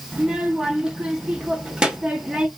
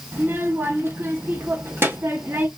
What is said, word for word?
No one, because he got the like